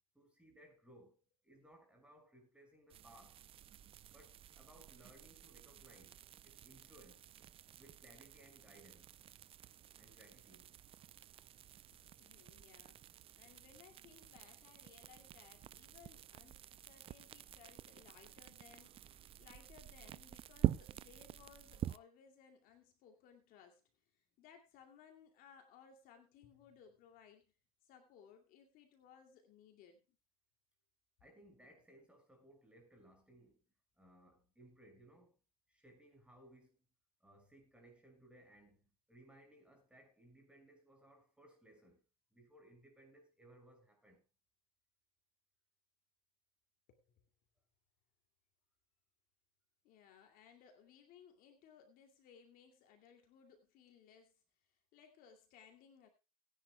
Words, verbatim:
to see that growth is not about replacing the past, but about learning to recognize its influence with clarity and guidance and gratitude. Mhm, yeah. And when I think back, I realize that even uncertainty felt lighter than lighter then because there was always an unspoken trust that someone uh, or something would uh, provide support if it was needed. I think that sense of support left a lasting uh, imprint, you know, shaping how we uh, seek connection today and reminding us that independence was our first lesson before independence ever was happened. Yeah, and uh, viewing it uh, this way makes adulthood feel less like uh, standing